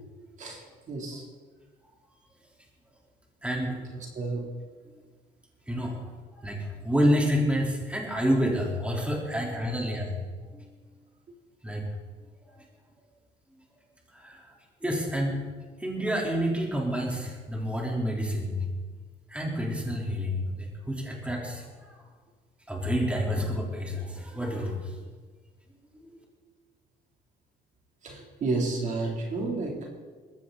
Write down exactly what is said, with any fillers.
Yes. And So, you know, like wellness treatments and Ayurveda also add another layer. Like, yes, and India uniquely combines the modern medicine and traditional healing, like, which attracts a very diverse group of patients. What do you think? yes, and you know, like